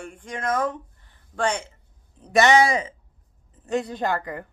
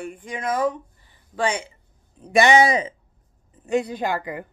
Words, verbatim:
you know, but that is a shocker.